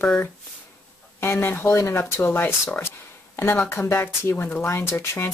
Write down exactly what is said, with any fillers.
and then holding it up to a light source. And then I'll come back to you when the lines are transferred